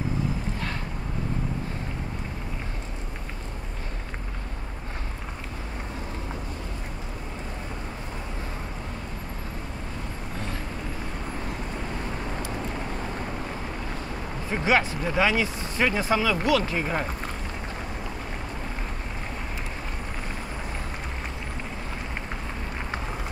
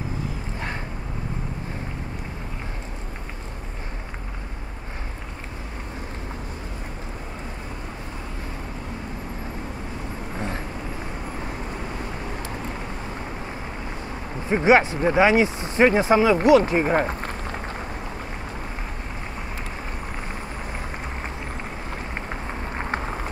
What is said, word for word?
Нифига себе, да они сегодня со мной в гонки играют.